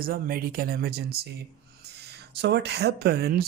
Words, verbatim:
is a medical emergency. So what happens